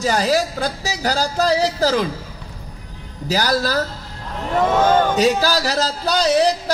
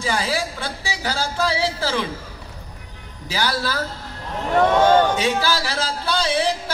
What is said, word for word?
आहे प्रत्येक घरातला एक तरुण द्याल ना, एका घरातला एक